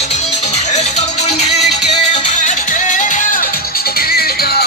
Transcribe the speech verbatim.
(no speech)